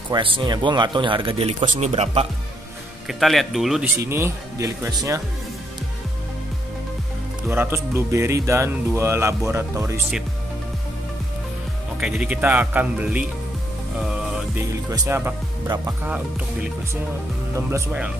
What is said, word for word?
questnya ya. Gue nggak tahu nih harga daily quest ini berapa. Kita lihat dulu di sini daily questnya. dua ratus blueberry dan dua laboratory seed. Oke, jadi kita akan beli uh, daily questnya apa berapakah untuk daily questnya enam belas W L.